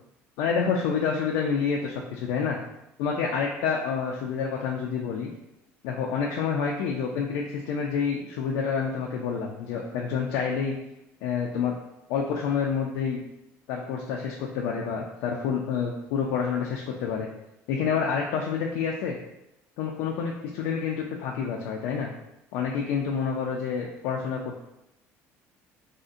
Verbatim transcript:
মানে দেখো সুবিধা অসুবিধা মিলিয়ে তো সবকিছু, তাই না? তোমাকে আরেকটা আহ, সুবিধার কথা আমি যদি বলি, দেখো অনেক সময় হয় কি যে ওপেন ক্রেডিট সিস্টেমের যেই সুবিধাটা আমি তোমাকে বললাম, যে একজন চাইলেই আহ, তোমার অল্প সময়ের মধ্যেই তার কোর্সটা শেষ করতে পারে বা তার ফুল পুরো পড়াশোনাটা শেষ করতে পারে। এখানে আবার আরেকটা অসুবিধা কি আছে, কোন কোন কোন স্টুডেন্ট কিন্তু একটু ফাঁকিবাজ হয়, তাই না? অনেকেই কিন্তু মনে করো যে পড়াশোনা